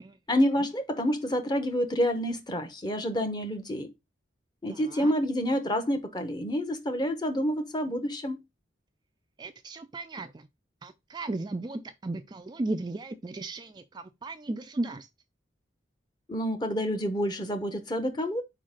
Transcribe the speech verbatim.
Они важны, потому что затрагивают реальные страхи и ожидания людей. Эти темы Так, объединяют разные поколения и заставляют задумываться о будущем. это все понятно. А как забота об экологии влияет на решение компаний и государств? Но когда люди больше заботятся об экологии,